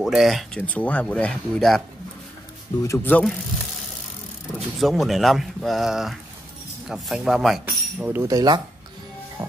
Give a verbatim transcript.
Bộ đề chuyển số hai bộ đề, đùi đạp, đùi trục rỗng, đùi trục rỗng một không năm và cặp phanh ba mảnh, rồi đôi tay lắc.